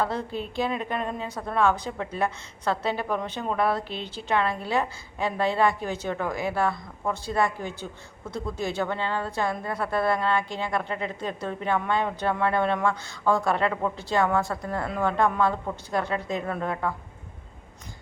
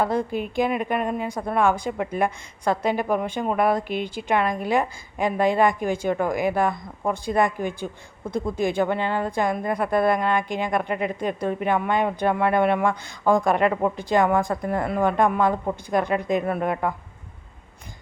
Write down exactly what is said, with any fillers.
അത് കിഴിക്കാൻ എടുക്കാനൊക്കെ ഞാൻ സത്യനോട് ആവശ്യപ്പെട്ടില്ല. സത്യൻ്റെ പെർമിഷൻ കൂടാതെ അത് കിഴിച്ചിട്ടാണെങ്കിൽ എന്താ ഇതാക്കി വെച്ചു കേട്ടോ, ഏതാ കുറച്ച് ഇതാക്കി വെച്ചു, കുത്തി കുത്തി വെച്ചു. അപ്പോൾ ഞാനത് എന്തിനാ സത്യം അത് അങ്ങനെ ആക്കി ഞാൻ കറക്റ്റായിട്ട് എടുത്ത് എടുത്തു. പിന്നെ അമ്മയെ വിളിച്ചു, അമ്മയുടെ അവനമ്മ അത് കറക്റ്റായിട്ട് പൊട്ടിച്ച് അമ്മ സത്യന് എന്ന് പറഞ്ഞിട്ട് അമ്മ അത് പൊട്ടിച്ച് കറക്റ്റായിട്ട് തരുന്നുണ്ട് കേട്ടോ.